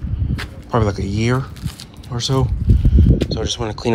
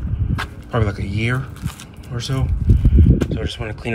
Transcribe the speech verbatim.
probably like a year or so. So I just want to clean